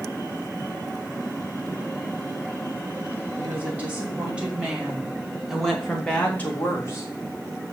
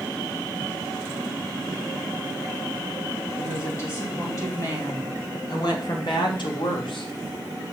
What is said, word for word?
He was a disappointed man and went from bad to worse.